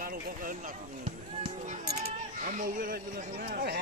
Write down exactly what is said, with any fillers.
大陆包个那，俺没为了这个什么。